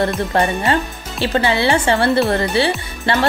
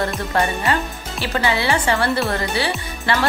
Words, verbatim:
வருது பாருங்கள். இப்போ நல்லா செவந்து வருது. நம்ம